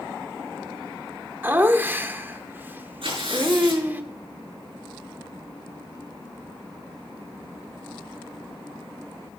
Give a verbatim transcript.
(no speech)